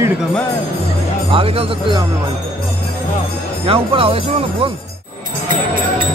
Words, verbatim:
भीड़ कम है, आगे चल सकते हैं हम लोग भाई। यहाँ ऊपर आओ, सुनो ना बोल।